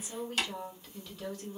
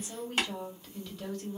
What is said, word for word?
So we jogged into Dozy